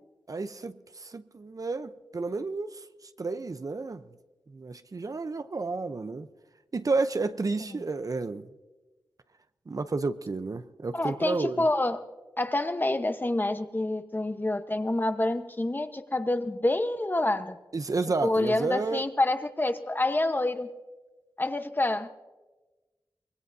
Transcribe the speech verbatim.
Aí você, né, pelo menos uns três, né? Acho que já, já rolava, né? Então é, é triste, é, é... mas fazer o quê, né? É o que é, tem, tem tipo, até no meio dessa imagem que tu enviou, tem uma branquinha de cabelo bem enrolado. Isso, exato. Tipo, olhando é... assim, parece crespo. Aí é loiro. Aí você fica...